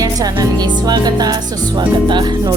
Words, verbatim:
ಚಾನಲ್ಗೆ ಸ್ವಾಗತ ಸುಸ್ವಾಗತ.